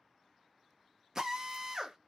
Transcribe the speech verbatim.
(no speech)